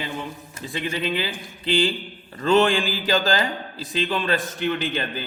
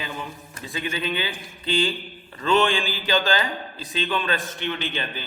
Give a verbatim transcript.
हम जैसे कि देखेंगे कि रो यानी कि क्या होता है, इसी को हम रेसिस्टिविटी कहते हैं।